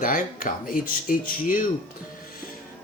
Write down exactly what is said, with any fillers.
outcome. It's it's you